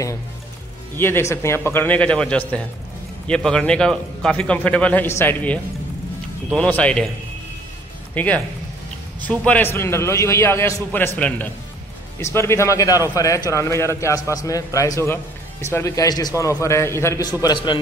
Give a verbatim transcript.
हैं। ये देख सकते हैं, पकड़ने का ज़बरदस्त है, ये पकड़ने का काफ़ी कंफर्टेबल है, इस साइड भी है, दोनों साइड है, ठीक है। सुपर स्प्लेंडर, लो जी भैया आ गया सुपर स्प्लेंडर। इस पर भी धमाकेदार ऑफर है, चौरानवे हज़ार के आसपास में प्राइस होगा। इस पर भी कैश डिस्काउंट ऑफर है। इधर भी सुपर स्प्लेंडर